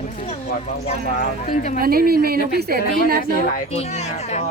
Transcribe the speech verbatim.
เพิ่งจะมาวันนี้มีเมนูพิเศษนะพี่นัทเนาะ